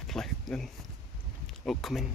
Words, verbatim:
play and upcoming